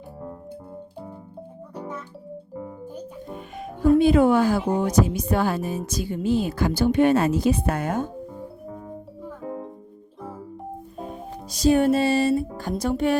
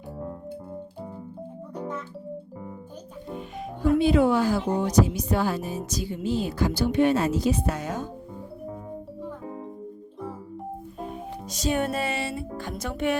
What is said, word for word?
흥미로워하고 재밌어하는 지금이 감정 표현 아니겠어요? 시우는 감정 표현